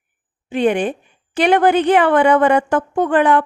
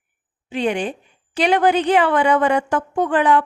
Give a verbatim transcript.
ಪ್ರಿಯರೇ, ಕೆಲವರಿಗೆ ಅವರವರ ತಪ್ಪುಗಳ